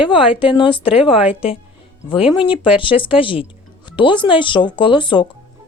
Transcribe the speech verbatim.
Стривайте, но стривайте. Ви мені перше скажіть, хто знайшов колосок?